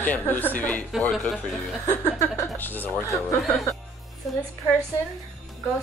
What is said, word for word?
I can't lose T V or cook for you. It just doesn't work that way. So this person goes